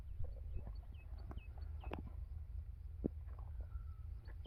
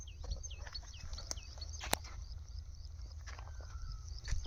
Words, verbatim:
(no speech)